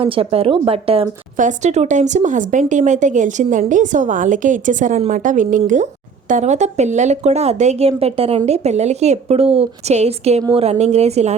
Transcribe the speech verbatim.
అని చెప్పారు. But first two times మా హస్బెండ్ టీం అయితే గెలిచిందండి. సో వాళ్ళకే ఇచ్చేసారనమాట విన్నింగ్. తర్వాత పిల్లలకు కూడా అదే గేమ్ పెట్టారండి. పిల్లలకి ఎప్పుడు చైర్స్ గేమ్, రన్నింగ్ రేస్ ఇలా